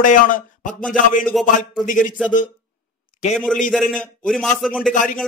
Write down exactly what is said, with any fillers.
ാണ് പത്മജ വേണുഗോപാൽ പ്രതികരിച്ചത്. കെ മുരളീധരന് ഒരു മാസം കൊണ്ട് കാര്യങ്ങൾ